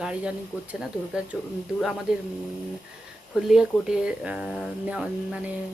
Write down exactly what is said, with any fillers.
গাড়ি জার্নি করছে না। দুর্গা আমাদের হলদিয়া কোর্টে মানে